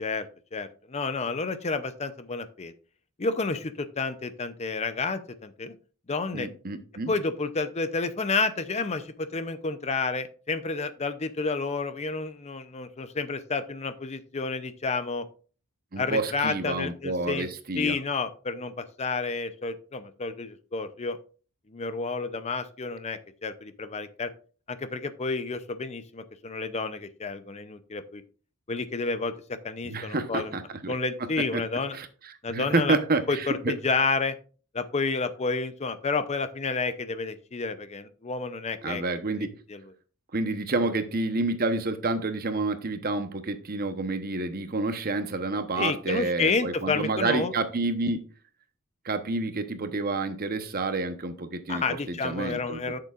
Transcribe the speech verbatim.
Certo, certo. No, no, allora c'era abbastanza buona fede. Io ho conosciuto tante tante ragazze, tante Mh, donne mh, e mh. poi dopo il te le telefonate, cioè: "Eh, ma ci potremmo incontrare?" Sempre da dal detto da loro, io non non non son sempre stato in una posizione, diciamo, Un po' arretrata schiva, nel un nel po' sen sì, restia. no, per non passare il soli insomma il solito discorso. Io il mio ruolo da maschio non è che cerco di prevaricare, anche perché poi io so benissimo che sono le donne che scelgono, è inutile poi quelli che delle volte si accaniscono cosa, ma son le sì, una donna una donna la la puoi corteggiare, la puoi la puoi insomma, però poi alla fine è lei che deve decidere, perché l'uomo non è Ah che beh, che quindi decide lui. quindi diciamo che ti limitavi soltanto, diciamo, a un'attività un pochettino, come dire, di conoscenza da una Sì, parte e poi conoscenza, quando farmi magari conos capivi capivi che ti poteva interessare anche un pochettino il Ah, diciamo corteggiamento, ero un ero